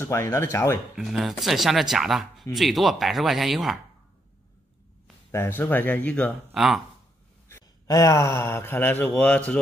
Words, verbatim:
是关于它的价位。嗯，这像这假的，嗯、最多百十块钱一块。百十块钱一个啊！哎呀，看来是我制作。